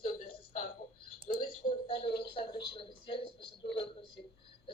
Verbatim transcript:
Donde se stanco, dove scortare lo sangue c'è la missione, spesso due così.